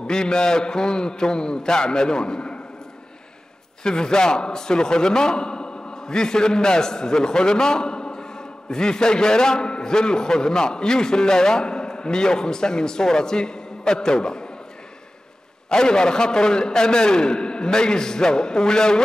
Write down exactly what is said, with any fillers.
بما كنتم تعملون. تبدا س الخدمة ذي الناس ذي الخدمة ذي ثجرة ذي الخدمة. يوث الآية مئة وخمسة من سورة التوبة. أيضا خطر الأمل ما يزدغ أولى